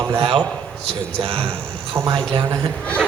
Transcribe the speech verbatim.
พร้อมแล้วเชิญจ้าเข้ามาอีกแล้วนะฮะ